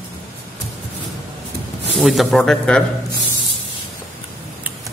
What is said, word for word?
with the protector.